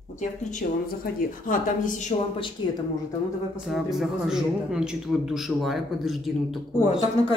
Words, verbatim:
Вот я включила, ну заходи. А, там есть еще лампочки, это может. А ну давай посмотрим. Так, захожу. Значит, вот душевая, подожди, ну такое. О, так на